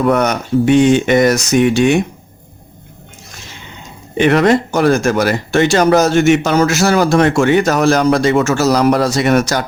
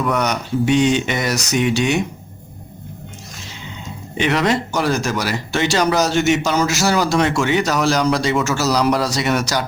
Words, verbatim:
বা B A C D এইভাবে করা যেতে পারে। তো এটা আমরা যদি পারমুটেশনের মাধ্যমে করি তাহলে আমরা দেখব টোটাল নাম্বার আছে এখানে চার